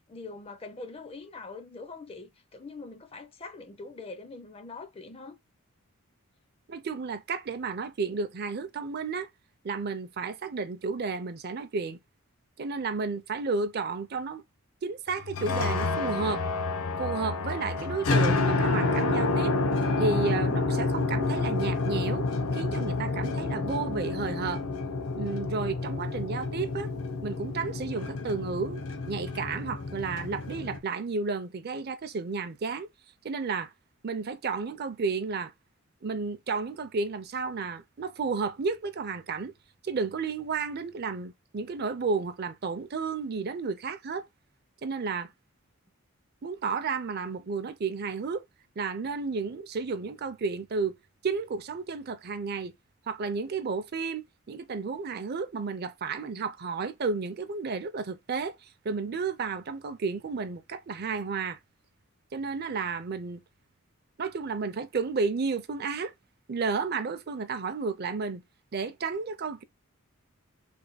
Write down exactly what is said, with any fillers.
Điều mà cần phải lưu ý nào nữa không chị? Kiểu như mà mình có phải xác định chủ đề để mình mà nói chuyện không? Nói chung là cách để mà nói chuyện được hài hước thông minh á, là mình phải xác định chủ đề mình sẽ nói chuyện. Cho nên là mình phải lựa chọn cho nó chính xác cái chủ đề nó phù hợp, phù hợp với lại cái đối tượng và cái hoàn cảnh giao tiếp, thì nó sẽ không cảm thấy là nhạt nhẽo, khiến cho người ta cảm thấy là vô vị hời hợt. Rồi trong quá trình giao tiếp á, mình cũng tránh sử dụng các từ ngữ nhạy cảm hoặc là lặp đi lặp lại nhiều lần thì gây ra cái sự nhàm chán. Cho nên là mình phải chọn những câu chuyện là mình chọn những câu chuyện làm sao là nó phù hợp nhất với cái hoàn cảnh, chứ đừng có liên quan đến cái làm những cái nỗi buồn hoặc làm tổn thương gì đến người khác hết. Cho nên là muốn tỏ ra mà là một người nói chuyện hài hước là nên những sử dụng những câu chuyện từ chính cuộc sống chân thực hàng ngày, hoặc là những cái bộ phim, những cái tình huống hài hước mà mình gặp phải, mình học hỏi từ những cái vấn đề rất là thực tế, rồi mình đưa vào trong câu chuyện của mình một cách là hài hòa. Cho nên là mình nói chung là mình phải chuẩn bị nhiều phương án, lỡ mà đối phương người ta hỏi ngược lại mình, để tránh cái câu chuyện